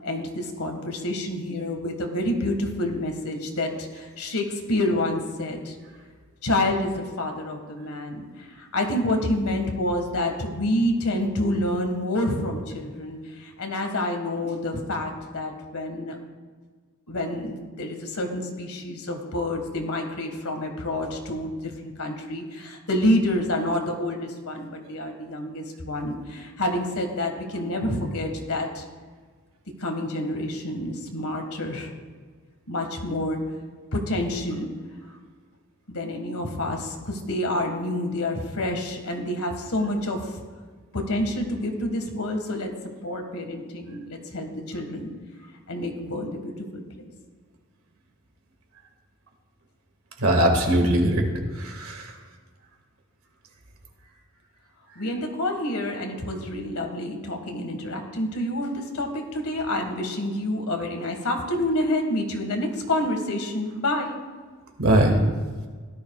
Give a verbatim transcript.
end this conversation here with a very beautiful message that Shakespeare once said, "Child is the father of the man." I think what he meant was that we tend to learn more from children, and as I know the fact that when when there is a certain species of birds, they migrate from abroad to a different country. The leaders are not the oldest one, but they are the youngest one. Having said that, we can never forget that the coming generation is smarter, much more potential than any of us, because they are new, they are fresh, and they have so much of potential to give to this world. So let's support parenting, let's help the children, and make the world a beautiful place. Yeah, absolutely correct. We end the call here, and it was really lovely talking and interacting to you on this topic today. I am wishing you a very nice afternoon ahead. Meet you in the next conversation. Bye. Bye.